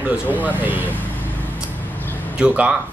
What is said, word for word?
đưa xuống thì chưa có,